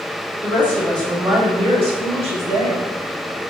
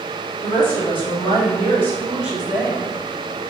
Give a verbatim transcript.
The rest of us reminded me of Scrooge's day.